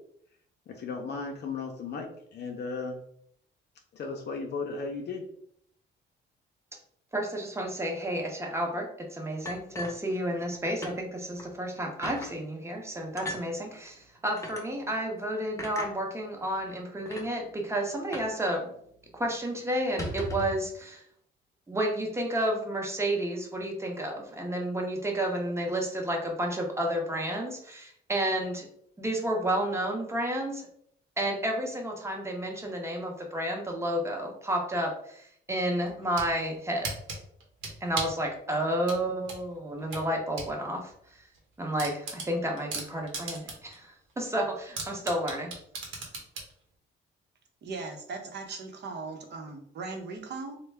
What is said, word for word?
If you don't mind coming off the mic and uh, tell us why you voted how you did. First, I just want to say, hey, to Albert, it's amazing to see you in this space. I think this is the first time I've seen you here, so that's amazing. Uh, for me, I voted no. I'm working on improving it because somebody asked a question today, and it was, when you think of Mercedes, what do you think of? And then when you think of, and they listed like a bunch of other brands, and these were well-known brands, and every single time they mentioned the name of the brand, the logo popped up in my head, and I was like, oh, and then the light bulb went off. I'm like, I think that might be part of branding. So I'm still learning. Yes, that's actually called um, brand recall.